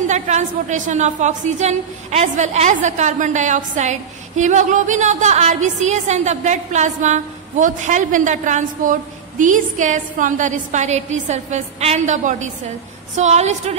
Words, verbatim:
the transportation of oxygen as well as the carbon dioxide. Hemoglobin of the R B C S and the blood plasma both help in the transport these gases from the respiratory surface and the body cell. So all students